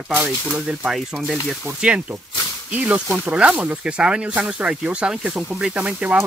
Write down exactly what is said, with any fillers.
para vehículos del país son del diez por ciento. Y los controlamos, los que saben y usan nuestro aditivo saben que son completamente bajos.